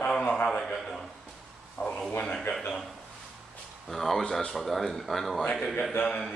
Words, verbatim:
I don't know how that got done. I don't know when that got done. No, I was asked about that. I didn't. I know I. That could have got done in